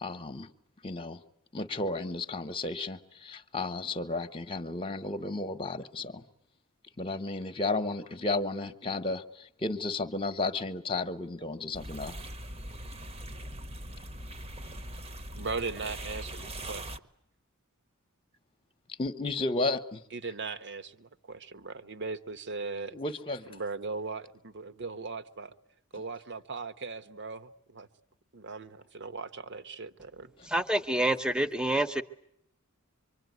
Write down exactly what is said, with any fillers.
um, you know, mature in this conversation, uh, so that I can kind of learn a little bit more about it. So, but I mean, if y'all don't want, if y'all want to kind of get into something else, I'll change the title. We can go into something else. Bro did not answer my question. You said what? He did not answer my question, bro. He basically said, "Which question, bro? Go watch, bro, go watch my, go watch my podcast, bro." Like, I'm not gonna watch all that shit, man. I think he answered it. He answered.